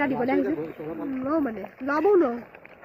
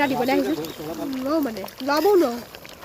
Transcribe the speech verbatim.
দিবলৈ আহিছোঁ ন মানে ল'বও ন